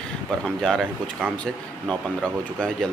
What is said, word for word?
पर हम जा रहे हैं कुछ काम से। नौ पंद्रह हो चुका है, जल्द